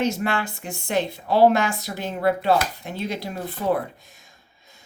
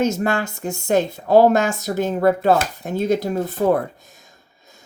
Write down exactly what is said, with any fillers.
Mask is safe. All masks are being ripped off, and you get to move forward.